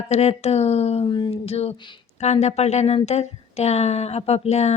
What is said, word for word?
पाकळ्यात जो कांदा पडल्यानंतर त्या आपापल्या